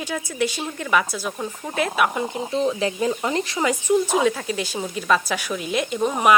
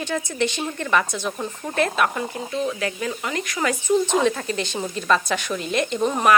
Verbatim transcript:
এটা হচ্ছে দেশি মুরগির বাচ্চা যখন ফুটে তখন কিন্তু দেখবেন অনেক সময় চুলচুলে থাকে দেশি মুরগির বাচ্চার শরীরে এবং মা